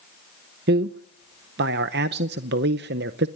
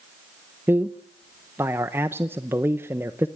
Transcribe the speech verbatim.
Two, by our absence of belief in their